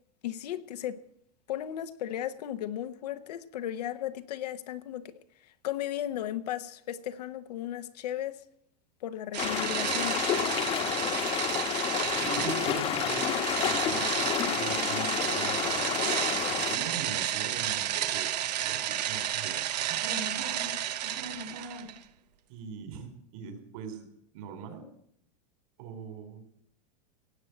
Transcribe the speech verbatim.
Y sí, te- se ponen unas peleas como que muy fuertes, pero ya al ratito ya están como que conviviendo en paz, festejando con unas cheves por la reconciliación. y, y después normal o,